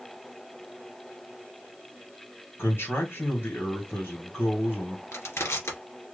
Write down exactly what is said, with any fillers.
Contraction of the earth as it goes on